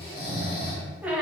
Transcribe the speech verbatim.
(no speech)